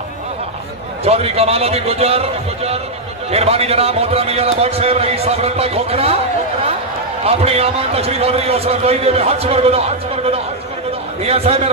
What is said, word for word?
चौधरी कमालुद्दीन गुजर, मेहरबानी जनाब मोहतरम मियां बख्श साहब रईस साहब रत्ता खोखरा अपनी आमान तशरीफ चौधरी हौसला दे हज पर मियां साहब